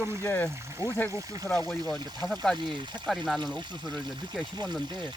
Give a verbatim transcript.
지금 이제 오색 옥수수라고 이거 이제 다섯 가지 색깔이 나는 옥수수를 이제 늦게 심었는데